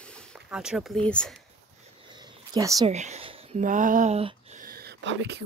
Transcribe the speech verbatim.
Outro, please. Yes, sir. Ma barbecue.